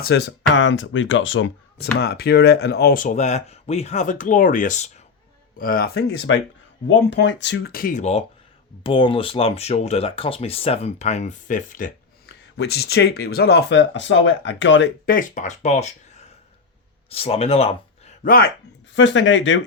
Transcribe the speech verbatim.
and we've got some tomato puree, and also there we have a glorious, uh, I think it's about one point two kilo boneless lamb shoulder that cost me seven pounds fifty, which is cheap. It was on offer, I saw it, I got it, bish bash bosh, slamming the lamb. Right, first thing I need to do